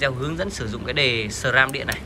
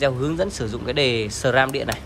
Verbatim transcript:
Theo hướng dẫn sử dụng cái đề SRAM điện này.